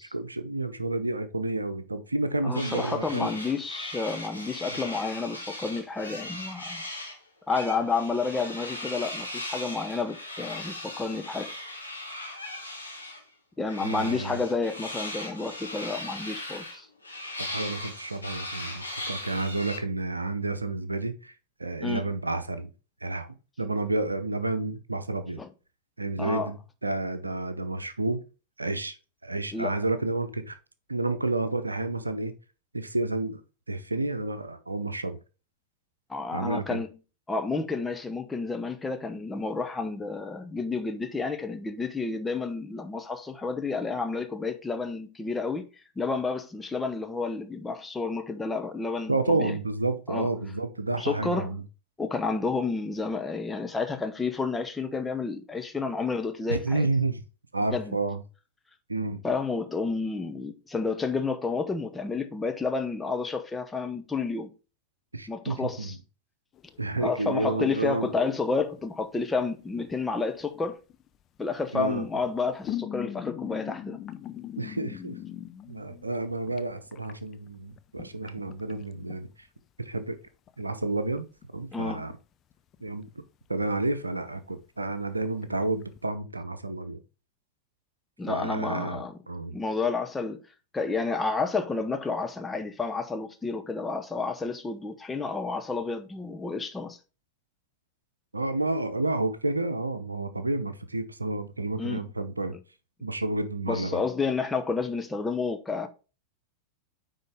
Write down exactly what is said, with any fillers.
مش مش ولا دي ايقونيه قوي. طب في مكان انا صراحه ما عنديش ما عنديش اكله معينه بتفكرني بحاجه يعني. قاعد قاعد عمال اراجع دماغي كده، لا مفيش حاجه معينه بت... بتفكرني بحاجه يعني. ما عنديش حاجه زيك مثلا زي موضوع الكيكه، لا ما عنديش خالص. يعني عايز اقول لك ان عندي مثلا بالنسبه لي اللبن بعسل، يا لهوي لبن ابيض، لبن بعسل ابيض يعني اه ده ده ده مشروب عيش عيش. انا عايز اقول لك ان ممكن ان انا ممكن لو وقت احيانا مثلا ايه نفسي مثلا تهفني انا اقوم اشربه. انا كان اه ممكن ماشي، ممكن زمان كده كان لما بروح عند جدي وجدتي يعني. كانت جدتي دايما لما اصحى الصبح بدري الاقيها عامله لي كوبايه لبن كبيره قوي، لبن بقى بس مش لبن اللي هو اللي بيتباع في السوبر ماركت ده، لا لبن اه طبعا طبيعي بالظبط اه اه بالظبط ده بسكر. حاجه. وكان عندهم زم... يعني ساعتها كان في فرن عيش فينو كان بيعمل عيش فينو، انا عمري ما دقت زيه في حياتي عارف بجد. اه. أمم. فاهم؟ وتقوم سندوتشات جبنه وطماطم وتعمل لي كوبايه لبن اقعد اشرب فيها فاهم طول اليوم ما بتخلص. اه فاهم؟ احط لي فيها، كنت عيل صغير كنت بحط لي فيها مئتين معلقه سكر في الاخر فاهم، اه اقعد بقى ابحث السكر اللي في اخر الكوبايه تحت ده. لا لا انا بقى لا الصراحه عشان عشان احنا عندنا من يعني بنحب العسل الابيض ف اه يوم ابتدينا عليه، فلا كنت انا دايما متعود بالطعم بتاع العسل الابيض. لا انا ما اه اه موضوع العسل ك... يعني عسل كنا بناكله عسل عادي فاهم، عسل وفطير وكده بقى، سواء عسل اسود وطحينه او عسل ابيض وقشطه مثلا. اه ما لا هو كده كده اه ما هو طبيعي مع الفطير، بس انا بكلمك ان انا امم بحب بشربه جدا مع بس اللبن. قصدي ان احنا ما كناش بنستخدمه